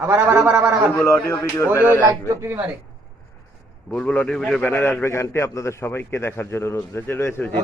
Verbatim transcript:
আবার আবার আবার আবার বুলবুল অডিও ভিডিওর ব্যানারে আসবে বুলবুল অডিও ভিডিওর ব্যানারে আসবে গানটি আপনাদের সবাইকে দেখার জন্য অনুরোধ রয়েছে।